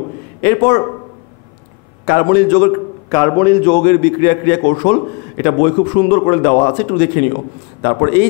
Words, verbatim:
এরপর কার্বনিল যৌগের কার্বনিল যৌগের বিক্রিয়া ক্রিয়া কৌশল, এটা বই খুব সুন্দর করে দেওয়া আছে, একটু দেখে নিও। তারপর এই